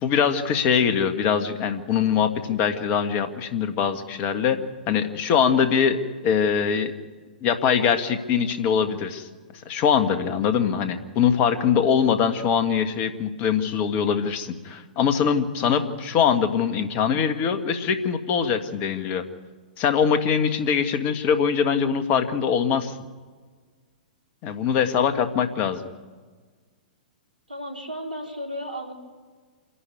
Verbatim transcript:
Bu birazcık da şeye geliyor. Birazcık yani bunun muhabbetini belki de daha önce yapmışımdır bazı kişilerle. Hani şu anda bir e, yapay gerçekliğin içinde olabiliriz. Mesela şu anda bile anladın mı? Hani bunun farkında olmadan şu anı yaşayıp mutlu ve mutsuz oluyor olabilirsin. Ama sana, sana şu anda bunun imkanı veriliyor ve sürekli mutlu olacaksın deniliyor. Sen o makinenin içinde geçirdiğin süre boyunca bence bunun farkında olmazsın. Yani bunu da hesaba katmak lazım. Tamam, şu an ben soruyu anladım.